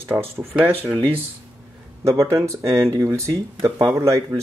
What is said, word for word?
starts to flash, release the buttons and you will see the power light will